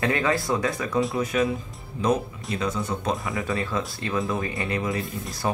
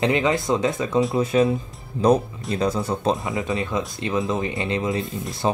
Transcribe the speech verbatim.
Anyway guys, so that's the conclusion. Nope, it doesn't support one hundred twenty hertz even though we enable it in the software.